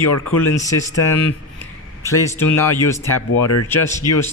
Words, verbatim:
your cooling system, please do not use tap water. Just use